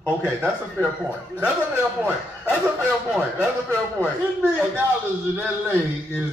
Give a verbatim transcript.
Okay, that's a fair point. That's a fair point. That's a fair point. That's a fair point. ten million dollars in L A is